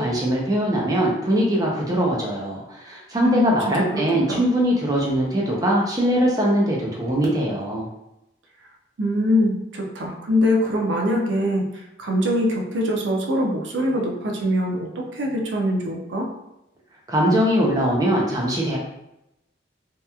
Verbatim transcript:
관심을 표현하면 분위기가 부드러워져요. 상대가 말할 땐 좋겠다. 충분히 들어주는 태도가 신뢰를 쌓는 데도 도움이 돼요. 음, 좋다. 근데 그럼 만약에 감정이 격해져서 서로 목소리가 높아지면 어떻게 대처하면 좋을까? 감정이 올라오면 잠시